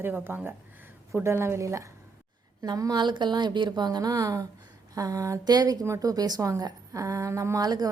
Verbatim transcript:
மாதிரி வைப்பாங்க ஃபுட்டெல்லாம் வெளியில். நம்ம ஆளுக்கெல்லாம் எப்படி இருப்பாங்கன்னா தேவைக்கு மட்டும் பேசுவாங்க. நம்ம ஆளுக்கு